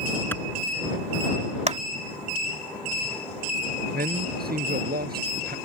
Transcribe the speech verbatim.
Men seem to have lost